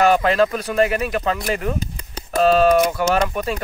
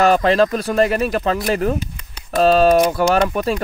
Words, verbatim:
Pineapples ఉన్నాయి కానీ ఇంకా పండలేదు. ఒక వారం పోతే ఇంకా